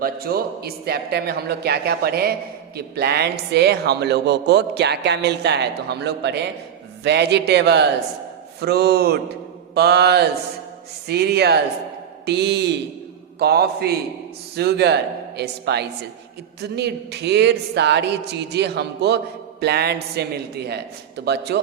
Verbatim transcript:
बच्चों इस चैप्टर में हम लोग क्या क्या पढ़े कि प्लांट से हम लोगों को क्या क्या मिलता है। तो हम लोग पढ़े vegetables, fruit, pulse, serials, T, coffee, sugar, spices, इतनी ढेर सारी चीज़ें हमको प्लांट से मिलती है। तो बच्चों